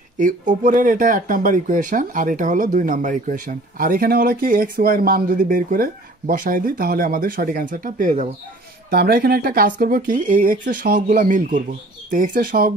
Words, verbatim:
এই উপরের এটা এক নাম্বার ইকুয়েশন আর এটা হলো দুই নাম্বার ইকুয়েশন। আর এখানে হলো কি এক্স ওয়াই এর মান যদি বের করে বসায় দিই তাহলে আমাদের সঠিক অ্যান্সারটা পেয়ে যাব। তো আমরা এখানে একটা কাজ করব কি, এই এক্স এর সহগগুলো মিল করব। তো এক্স এর সহগ